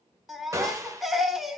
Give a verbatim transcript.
(no speech)